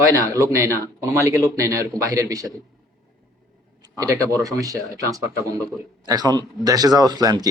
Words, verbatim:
হয় না, লোক নেয় না, কোনো মালিকের লোক নেয় না এরকম বাহিরের বিষয়ে। এটা একটা বড় সমস্যা, ট্রান্সফারটা বন্ধ করে। এখন দেশে যাওয়ার প্ল্যান কি?